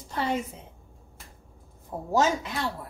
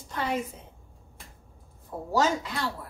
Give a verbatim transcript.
Surprise it. For one hour.